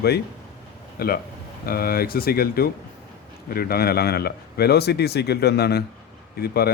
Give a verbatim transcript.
by അല്ല X is equal to ഒരു അങ്ങനല്ല അങ്ങനല്ല വെലോസിറ്റി ഈസ് ഈക്വൽ ടു എന്താണ് ഇത് പറയാൻ